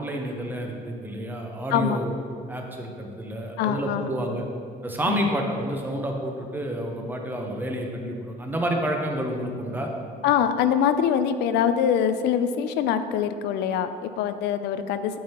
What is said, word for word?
Online இதெல்லாம் இருக்கு இல்லையா? ஆடியோ ஆமா. ஆப்ஸ் இருக்கிறதில, ஆ, அதில ஆ. போடுவாங்க. இந்த சாமி பாட்ட வந்து சவுண்டா போட்டுட்டு, அவங்க பாட்டுக்கு அவங்க வேலைய கன்டின்யூ பண்ணுவாங்க. அந்த மாரி பழக்கங்கள் உங்களுக்கு உண்டா? ஆ அந்த மாதிரி வந்து இப்ப ஏதாவது சில விசேஷ நாட்கள் இருக்கும் இல்லையா? இப்ப வந்து அந்த ஒரு கந்த ச